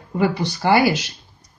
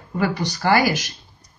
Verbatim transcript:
випускаєш